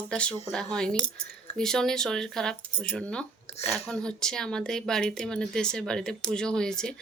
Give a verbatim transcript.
ব্লগটা শুরু করা হয়নি, ভীষণই শরীর খারাপ ওই জন্য। এখন হচ্ছে আমাদের বাড়িতে মানে দেশের বাড়িতে পুজো হয়েছে,